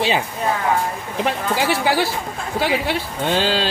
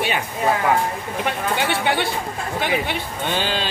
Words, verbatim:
Ya. ya. Coba buka Gus, buka Gus. Buka Gus, buka Gus. Nah.